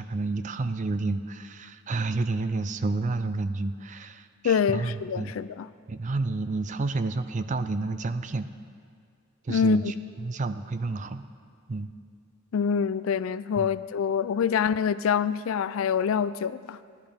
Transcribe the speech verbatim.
可能一烫就有点，啊，有点有点熟的那种感觉。然对，后对是的，是的。对，然后你你焯水的时候可以倒点那个姜片，就是去嗯腥效果会更好。嗯嗯，对，没错，嗯。我我会加那个姜片儿，还有料酒吧。